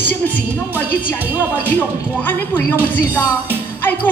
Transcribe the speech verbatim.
省钱拢无去食油，也无去用肝，安尼袂用钱啦。爱讲